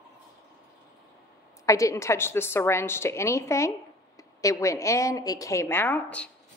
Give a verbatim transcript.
I didn't touch the syringe to anything. It went in, it came out.